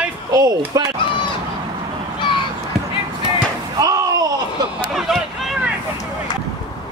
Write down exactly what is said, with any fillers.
Oh, bad. Oh!